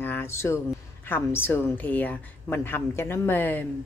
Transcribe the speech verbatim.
à, sườn hầm sườn thì mình hầm cho nó mềm.